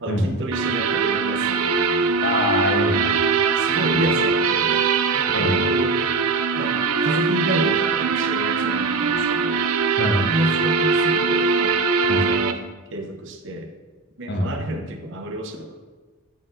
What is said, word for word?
まだ筋トレ一緒にやってるんです。ああ、すごいいいやつだ。家族以外の方にしてるやつなんですけど、いいやつが好きで継続して、離れるの結構あまりおしろ